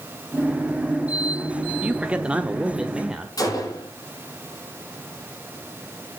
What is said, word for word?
You forget that I'm a wounded man.